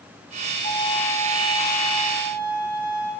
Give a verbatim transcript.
(no speech)